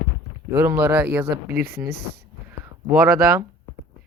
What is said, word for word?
yorumlara yazabilirsiniz. Bu arada